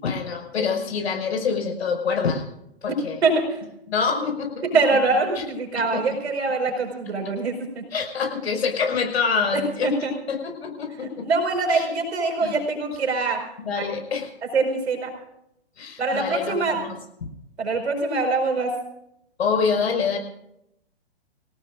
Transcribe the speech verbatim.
Bueno, pero si Daenerys se hubiese estado cuerda, porque, ¿no? Pero no lo justificaba, yo quería verla con sus dragones. Que se queme todo. No, bueno, de ahí yo te dejo, ya tengo que ir a Dale. hacer mi cena. Para la dale, próxima, para la próxima hablamos más. Obvio, dale, dale.